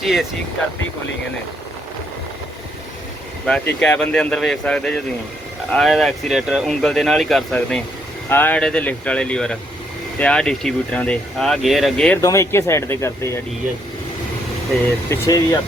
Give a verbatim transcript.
ਜੀ ਏਸੀ ਕਰਤੀ ਕੂਲਿੰਗ ਇਹਨੇ। ਬਾਕੀ ਕੈਬਨ ਦੇ ਅੰਦਰ ਵੇਖ ਸਕਦੇ ਜੇ ਤੁਸੀਂ, ਆਹ ਇਹਦਾ ਐਕਸੀਲੇਟਰ ਉਂਗਲ ਦੇ ਨਾਲ ਹੀ ਕਰ ਸਕਦੇ। ਆਹ ਜਿਹੜੇ ਤੇ ਲਿਫਟ ਵਾਲੇ ਲੀਵਰ ਤੇ ਆਹ ਡਿਸਟਰੀਬਿਊਟਰਾਂ ਦੇ, ਆਹ ਗੇਅਰ ਗੇਅਰ ਦੋਵੇਂ ਇੱਕੇ ਸਾਈਡ ਤੇ ਕਰਦੇ ਆ ਡੀ ਹੈ। ਤੇ ਪਿੱਛੇ ਵੀ